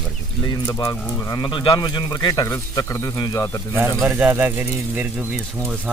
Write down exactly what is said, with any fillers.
लेकिन दबाव मतलब जानवर जानवर कई टक्कर टक्कर दे ज्यादातर जानवर ज्यादा करी मेरे को भी